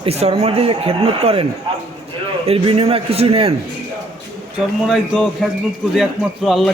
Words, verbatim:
এই চরমরাই যে খেদমত করেন এর বিনিময়ে কিছু নেন? চরমরাই তো খেদমত করি একমাত্র আল্লাহ